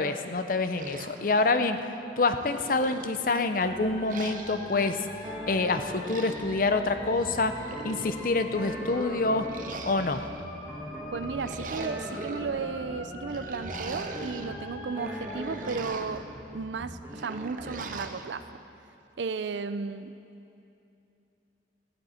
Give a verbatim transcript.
ves, no te ves en eso. Y ahora bien, ¿tú has pensado en quizás en algún momento, pues, eh, a futuro estudiar otra cosa, insistir en tus estudios o no? Pues mira, sí que, sí que, me, lo he, sí que me lo planteo y lo tengo como objetivo, pero más, o sea, mucho más a largo plazo. Eh,